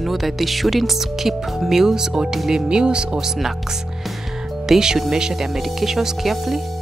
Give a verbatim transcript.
know that they shouldn't skip meals or delay meals or snacks. They should measure their medications carefully